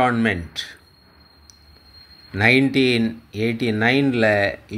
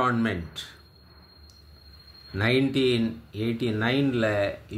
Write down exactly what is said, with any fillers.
environment nineteen eighty-nine ல